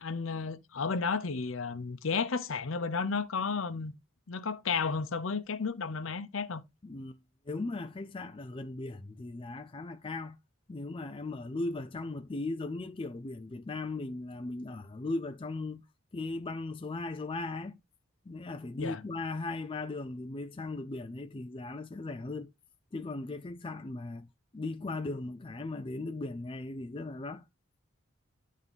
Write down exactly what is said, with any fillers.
Anh ờ, ở bên đó thì ờ, giá khách sạn ở bên đó nó có ừm, nó có cao hơn so với các nước Đông Nam Á khác không? Ừ, nếu mà khách sạn ở gần biển thì giá khá là cao. Nếu mà em ở lui vào trong một tí, giống như kiểu biển Việt Nam mình, là mình ở lui vào trong cái băng số hai số ba ấy, nghĩa là phải đi Dạ. qua hai ba đường thì mới sang được biển ấy, thì giá nó sẽ rẻ hơn. Chứ còn cái khách sạn mà đi qua đường một cái mà đến được biển ngay ấy thì rất là đắt.